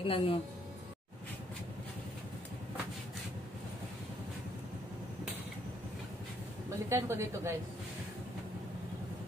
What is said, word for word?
Tingnan nyo. Balikan ko dito guys.